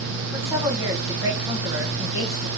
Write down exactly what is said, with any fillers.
For several years, the Great Conqueror engaged